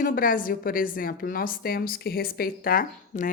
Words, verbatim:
No Brasil, por exemplo, nós temos que respeitar, né,